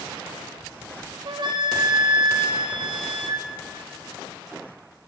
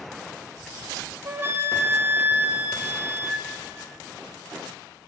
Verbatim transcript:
(no speech)